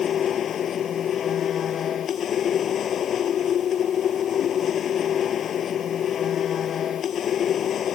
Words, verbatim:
(no speech)